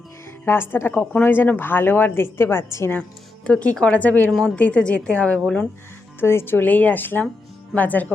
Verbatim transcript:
রাস্তাটা কখনোই যেন ভালো আর দেখতে পাচ্ছি না। তো কি করা যাবে, এর মধ্যেই তো যেতে হবে বলুন। তো চলেই আসলাম বাজার